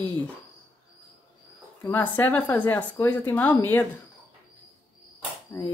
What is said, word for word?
E o Marcelo vai fazer as coisas, eu tenho maior medo. Aí.